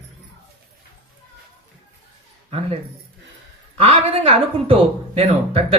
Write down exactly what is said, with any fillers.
అనలేదు. ఆ విధంగా అనుకుంటూ నేను పెద్ద